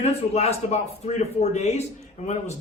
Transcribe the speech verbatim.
Units would last about three to four days, and when it was